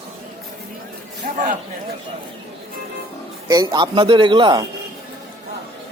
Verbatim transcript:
এই আপনাদের এগুলা